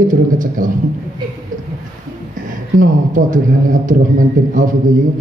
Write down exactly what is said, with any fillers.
durung kecekel. Napa durane Abdurrahman bin Auf iki